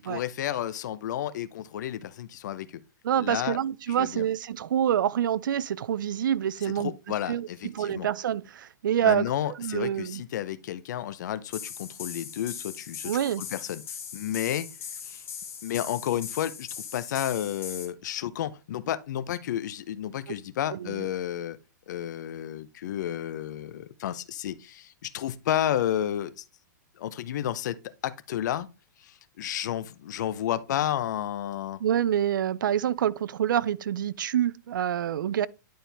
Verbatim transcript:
pourraient Ouais. faire, heu, semblant et contrôler les personnes qui sont avec eux. Non, parce que là, Là, tu je vois, veux bien. c'est c'est trop, heu, orienté, c'est trop visible et c'est C'est manque de trop respect voilà, aussi pour les effectivement. personnes et heu, Maintenant, c'est vrai que comme, si tu es avec quelqu'un, en général, soit tu contrôles les deux, soit tu soit tu oui, contrôles personne. Mais mais encore une fois, je trouve pas ça, heu, choquant. Non pas non pas que je dis non pas que je dis pas, heu heu, que, heu, enfin, c c'est je trouve pas, heu, c entre guillemets, «dans cet acte-là», j'en v j'en vois pas un ouais, mais heu, par exemple, quand le contrôleur, il te dit: «Tu», heu, au gars